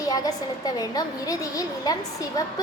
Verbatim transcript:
யாக செலுத்த வேண்டும். இறுதியில் இளம் சிவப்பு